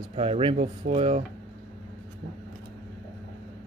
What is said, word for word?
There's probably rainbow foil.